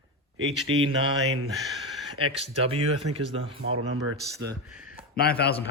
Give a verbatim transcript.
H D nine X W, I think is the model number. It's the nine thousand